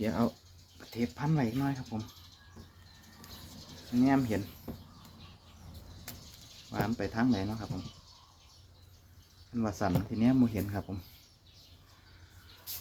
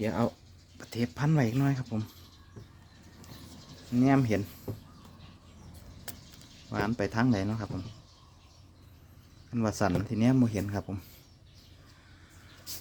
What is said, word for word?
เดี๋ยวเอาประเทศพันไว้อีกน้อยครับผมแนมเห็นหวานไปทางไหนเนาะครับผมเป็นว่าสั่นทีนี้มูเห็นครับผม